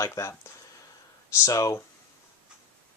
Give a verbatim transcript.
like that. So